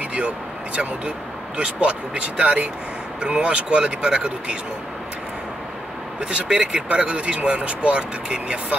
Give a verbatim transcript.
video, diciamo due, due spot pubblicitari per una nuova scuola di paracadutismo. Dovete sapere che il paracadutismo è uno sport che mi affascina